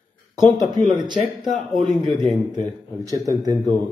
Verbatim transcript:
Conta più la ricetta o l'ingrediente? La ricetta intendo